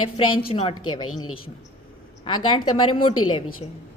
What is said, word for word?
French not કહેવાય ઇંગ્લિશમાં. આ ગાંઠ તમારે મોટી લેવી છે.